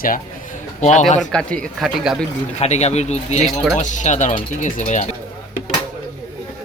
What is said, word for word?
আচ্ছা আবার কাটি খাঁটি গাভীর দুধ খাঁটি গাভীর দুধ দিয়ে অসাধারণ। ঠিক আছে ভাইয়া।